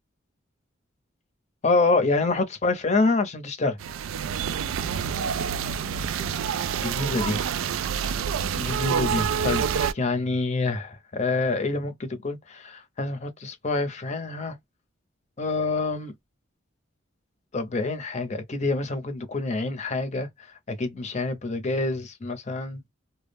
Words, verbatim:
اه اه يعني انا احط صباعي في عينها عشان تشتغل. جديدة دي. جديدة دي طيب. يعني آه ايه اللي ممكن تكون لازم احط صباعي في عينها؟ أم... طب عين حاجة، اكيد هي مثلا ممكن تكون عين حاجة، اكيد مش يعني بوتاجاز مثلا.